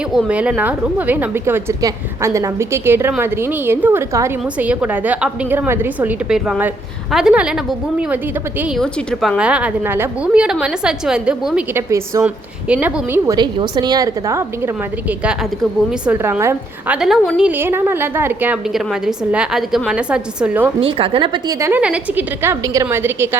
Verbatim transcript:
உன் மேலே நான் ரொம்பவே நம்பிக்கை வச்சுருக்கேன், அந்த நம்பிக்கை கேடுற மாதிரி நீ எந்த ஒரு காரியமும் செய்யக்கூடாது அப்படிங்கிற மாதிரி சொல்லிட்டு போயிடுவாங்க. அதனால நம்ம பூமி வந்து இதை பற்றியே யோசிச்சுட்டு இருப்பாங்க. அதனால பூமியோட மனசாட்சி வந்து பூமி கிட்ட பேசும். என்ன பூமி, ஒரே யோசனையாக இருக்குதா அப்படிங்கிற மாதிரி கேட்க, அதுக்கு பூமி சொல்கிறாங்க, அதெல்லாம் ஒன்றும் இல்லையே, நான் நல்லா தான் இருக்கேன் அப்படிங்கிற மாதிரி சொல்ல, அதுக்கு மனசாட்சி சொல்லும், நீ ககனை பற்றியே தானே நினச்சிக்கிட்டு இருக்க அப்படிங்கிற மாதிரி கேட்க,